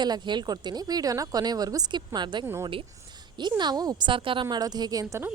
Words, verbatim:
ಎಲ್ಲ ಹೇಳ್ಕೊಡ್ತೀನಿ. ವಿಡಿಯೋನ ಕೊನೆವರೆಗೂ ಸ್ಕಿಪ್ ಮಾಡ್ದಾಗ ನೋಡಿ. ಈಗ ನಾವು ಉಪ್ಸಾರು ಖಾರ ಮಾಡೋದು ಹೇಗೆ ಅಂತಲೂ